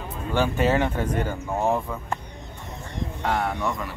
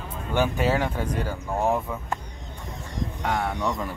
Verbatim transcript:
Lanterna traseira nova. Ah, nova não.